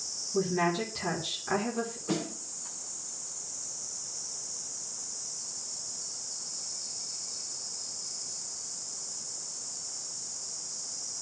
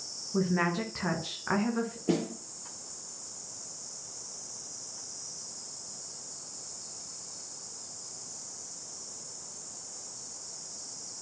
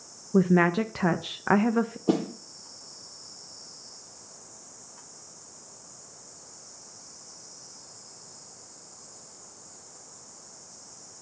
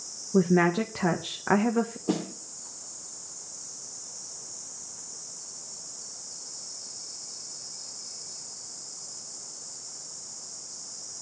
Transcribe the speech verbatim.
With magic touch, I have a f-